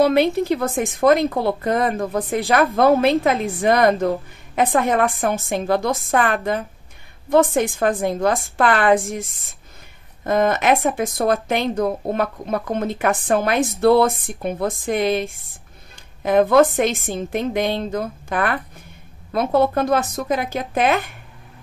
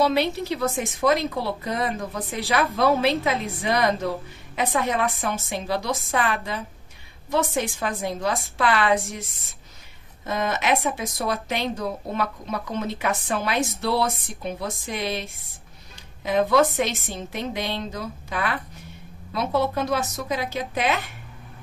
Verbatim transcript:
No momento em que vocês forem colocando, vocês já vão mentalizando essa relação sendo adoçada, vocês fazendo as pazes, uh, essa pessoa tendo uma, uma comunicação mais doce com vocês, uh, vocês se entendendo, tá? Vão colocando o açúcar aqui até